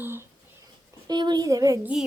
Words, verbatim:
일 분이 되면 이